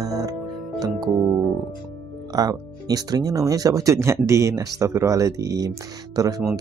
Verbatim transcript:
Tengku ah, istrinya namanya siapa? Cut Nyadin, astagfirullahaladzim. Terus mungkin